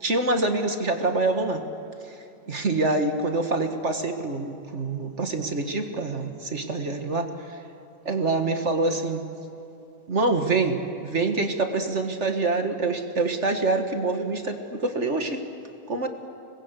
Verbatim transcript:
Tinha umas amigas que já trabalhavam lá. E aí, quando eu falei que passei pro, pro passei no seletivo para ser estagiário lá, ela me falou assim: "Não, vem, vem que a gente está precisando de estagiário, é o, é o estagiário que move o Ministério Público." Eu falei: "Oxe, como é?